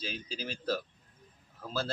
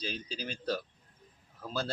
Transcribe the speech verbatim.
जयंतीनिमित्त अहमदनगर